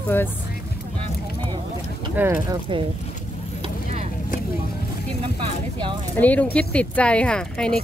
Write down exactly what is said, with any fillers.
first เออโอเคจิ้มน้ำปลาเลยเชียวอันนี้ลุงคิดติดใจค่ะให้ใน